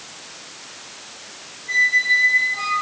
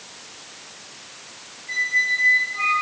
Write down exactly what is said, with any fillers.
(no speech)